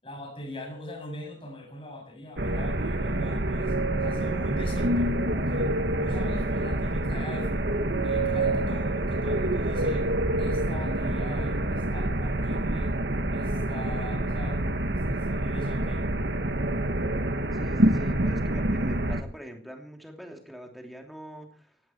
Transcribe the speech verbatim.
La batería, no, o sea, no me he ido tan mal con la batería. La batería me puede, pues, o sea, ser muy decente. Porque, vos sabes, pues, la típica de iPhone, eh, que la gente, todo, que todo el mundo dice, esta batería de iPhone está horrible, está, o sea, es, es, es, Sí, sí, sí. No, es que me, me pasa, por ejemplo, a mí muchas veces que la batería no,